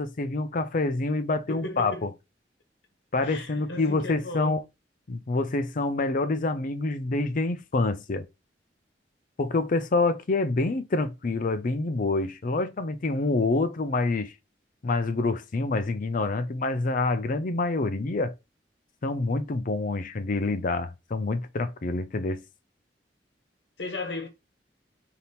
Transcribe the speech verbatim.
servir um cafezinho e bater um papo, parecendo que Assim que é vocês bom. são vocês são melhores amigos desde a infância. Porque o pessoal aqui é bem tranquilo, é bem de boas. Logicamente tem um ou outro mais, mais grossinho, mais ignorante, mas a grande maioria são muito bons de lidar, são muito tranquilos, entendeu? Você já veio